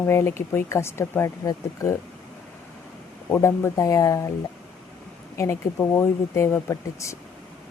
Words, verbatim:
வேலைக்கு போய் கஷ்டப்படுறதுக்கு உடம்பு தயாராக இல்லை. எனக்கு இப்போ ஓய்வு தேவைப்பட்டுச்சு.